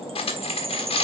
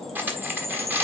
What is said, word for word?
(no speech)